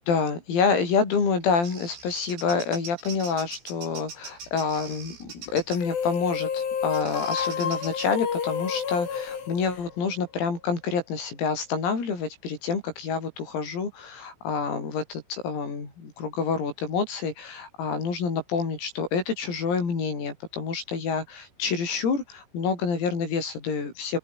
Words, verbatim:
Да, я я думаю, да, э, спасибо. Э, я поняла, что, ам, это мне поможет, а, особенно в начале, потому что мне вот нужно прям конкретно себя останавливать перед тем, как я вот ухожу, а, в этот, ам, круговорот эмоций. А, нужно напомнить, что это чужое мнение, потому что я чересчур много, наверно, веса даю. Все